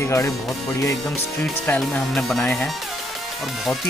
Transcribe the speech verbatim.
ये गाड़ी बहुत बढ़िया एकदम स्ट्रीट स्टाइल में हमने बनाए हैं और बहुत ही